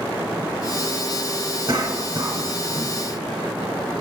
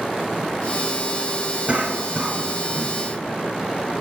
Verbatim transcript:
(no speech)